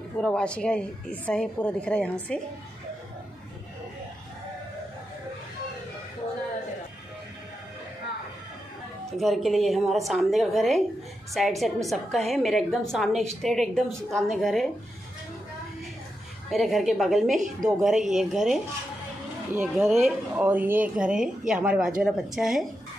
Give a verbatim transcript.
पूरा वाशी का हिस्सा है, पूरा दिख रहा है यहाँ से। घर के लिए हमारा सामने का घर है, साइड साइड में सबका है। मेरा एकदम सामने स्ट्रेट एकदम सामने घर है। मेरे घर के बगल में दो घर है, ये घर है, ये घर है और ये घर है। ये हमारे बाजू वाला बच्चा है।